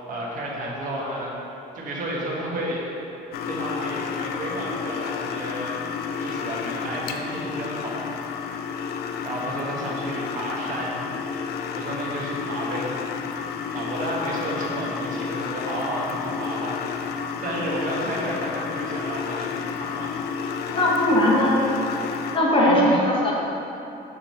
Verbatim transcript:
呃开完谈之后呢，就比如说有时候他会这方面规划一些意思啊，原来天气真好，然后他说他想去爬山，我说那就去爬呗。啊，我当然没说什么东西，我说好啊，好啊，但是我要开开开开就想要他去爬。那不然呢？那不然是什么？